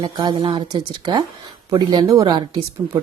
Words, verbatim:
ஏலக்காய் இதெல்லாம் அரைச்சி வச்சிருக்க பொடியிலேருந்து ஒரு அரை டீஸ்பூன் போட்டு